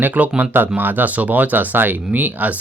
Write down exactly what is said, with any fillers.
अनेक लोक म्हणतात माझा स्वभावच असा आहे, मी असं